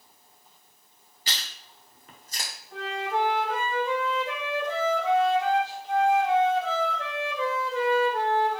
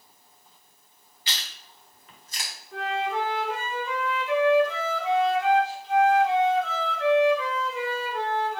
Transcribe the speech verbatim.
(no speech)